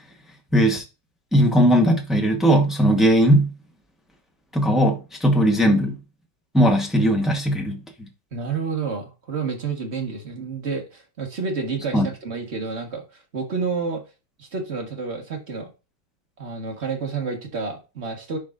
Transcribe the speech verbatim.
ウェス、因根問題とか入れると、その原因とかを一通り全部網羅してるように出してくれるっていう。なるほど。これはめちゃめちゃ便利ですね。で、なんか全て理解しなくてもいいけど、なんか僕の一つの、例えばさっきの、あの金子さんが言ってた、まあ、一